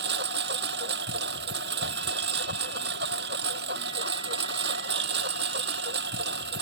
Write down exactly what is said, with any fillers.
(no speech)